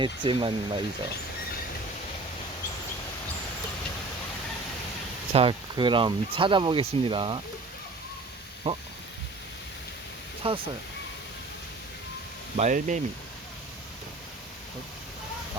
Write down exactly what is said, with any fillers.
했지만 말이죠. 자, 그럼 찾아보겠습니다. 어? 찾았어요. 말뱀이.